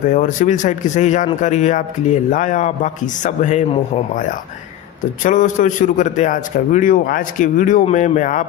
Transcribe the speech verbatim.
और civil site की सही जानकारी है आपके लिए लाया, बाकी सब है मोह माया। तो चलो दोस्तों शुरू करते हैं आज का वीडियो। आज के वीडियो में मैं आप